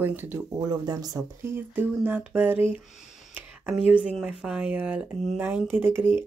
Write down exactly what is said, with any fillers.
going to do all of them, so please do not worry. I'm using my file ninety degree